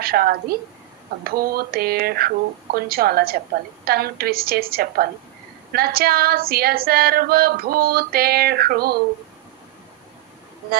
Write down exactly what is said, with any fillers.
ఆకాశాది భూతేషు కొంచెం అలా చెప్పాలి, టంగ్ ట్విస్ట్ చేసి చెప్పాలి. నచాస్య సర్వభూతేషు